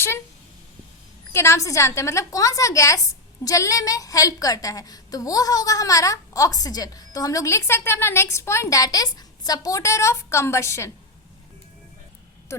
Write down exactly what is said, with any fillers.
के नाम से जानते हैं, मतलब कौन सा गैस जलने में हेल्प करता है, तो वो होगा हमारा ऑक्सीजन। तो हम लोग लिख सकते हैं अपना next point, that is supporter of combustion. तो